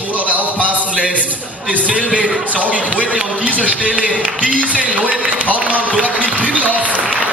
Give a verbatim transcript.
oder aufpassen lässt. Dasselbe sage ich heute an dieser Stelle. Diese Leute kann man dort nicht hinlassen.